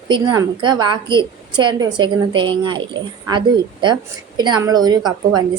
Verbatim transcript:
പിന്നെ നമുക്ക് ബാക്കി ചേർത്ത് വെച്ചേക്കുന്ന തേങ്ങ ഇല്ലേ അതും ഇട്ട് പിന്നെ നമ്മൾ ഒരു കപ്പ് പഞ്ചസാര